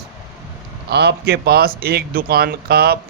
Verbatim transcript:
आपके पास एक दुकान का